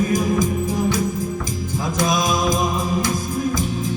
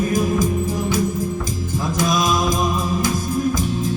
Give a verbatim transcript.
찾아와